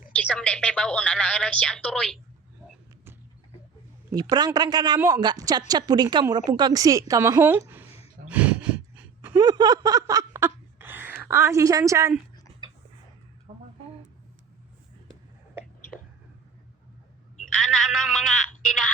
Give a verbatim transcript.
Kisah mendek pe bau on ala ala si anturoy. Ni perang-perang ka namo ga chat-chat puding ka mura pung kag si kamahong. Ah si Shan-Shan. Anak ng mga ina